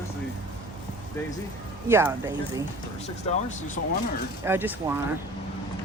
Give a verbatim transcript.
Daisy? Yeah, Daisy. For six dollars? You just want one or? I just want.